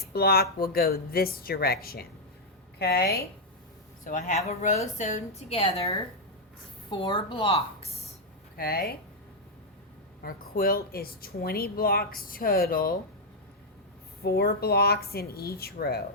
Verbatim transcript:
block will go this direction. Okay, so I have a row sewn together. It's four blocks. Okay, our quilt is twenty blocks total, four blocks in each row.